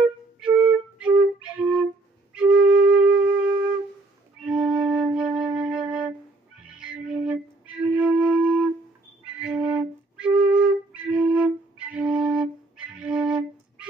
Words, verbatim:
(no speech)